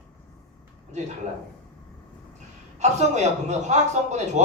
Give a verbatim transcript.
완전히 달라요. 합성의약 그러면 화학 성분의 조합